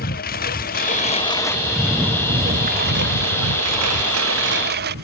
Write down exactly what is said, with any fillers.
(no speech)